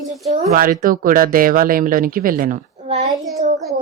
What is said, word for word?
వారితో కూడా దేవాలయంలోనికి వెళ్ళెను.